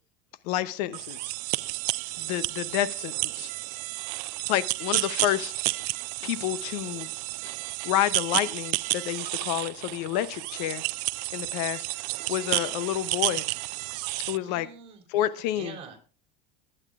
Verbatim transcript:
Life sentences, the the death sentence. Like one of the first people to ride the lightning, that they used to call it, so the electric chair in the past, was a, a little boy who was like Mm, fourteen. yeah.